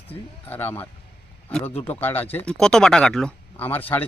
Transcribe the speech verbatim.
স্ত্রী আর আমার, আরও দুটো কার্ড আছে। কত বাটা কাটলো? আমার সাড়ে